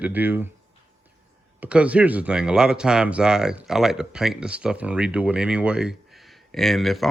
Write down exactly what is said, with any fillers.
to do. Because here's the thing, a lot of times I, I like to paint the stuff and redo it anyway. And if